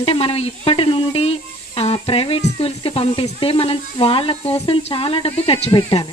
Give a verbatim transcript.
అంటే మనం ఇప్పటి నుండి ప్రైవేట్ స్కూల్స్కి పంపిస్తే మనం వాళ్ళ కోసం చాలా డబ్బు ఖర్చు పెట్టాలి.